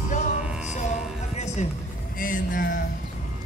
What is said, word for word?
So, so aggressive. And uh,